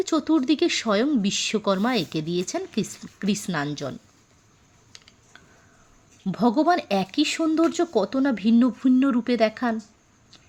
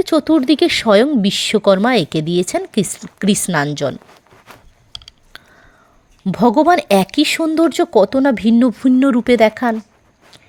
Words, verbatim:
চতুর্দিকে স্বয়ং বিশ্বকর্মা এঁকে দিয়েছেন কৃষ্ণাঞ্জন। ভগবান একই সৌন্দর্য কত না ভিন্ন ভিন্ন রূপে দেখান।